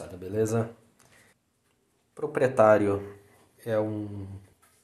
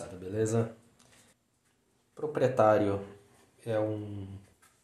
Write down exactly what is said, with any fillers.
Beleza? Proprietário é um